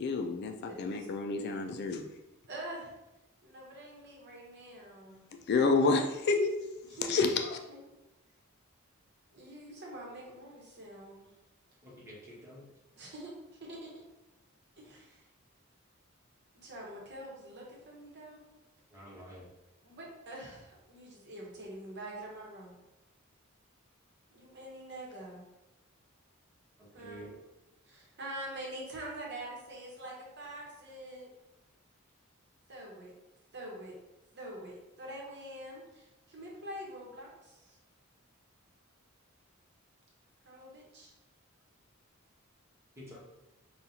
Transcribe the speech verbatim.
Ew, that fucking macaroni sounds dirty. Uh, no, but it ain't me right now. Girl, what? You talking about macaroni sound. What, you got kicked out? Child, Mikkel was looking for me though. I'm lying. What? Uh, you just irritated me. Bye, get out of my room. You many nigga. Okay. Huh? How many times I gotta say it's like a faucet? Throw it, throw it, throw it, throw that win. Can we play Roblox? How bitch? Pizza.